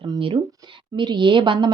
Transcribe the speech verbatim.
మీరు మీరు ఏ బంధం